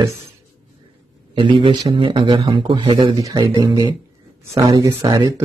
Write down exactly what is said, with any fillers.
elevation में अगर हमको हेडर दिखाई देंगे सारे के सारे तो